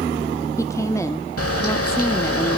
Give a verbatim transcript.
He came in, not seeing it anymore.